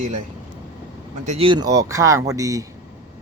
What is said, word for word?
ดีเลยมันจะยื่นออกข้างพอดี